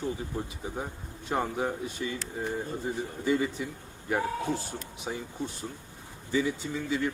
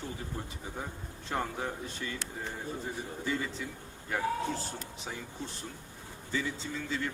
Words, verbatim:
olduğu politikada şu anda şeyin e, devletin yani kursun, Sayın Kursun denetiminde bir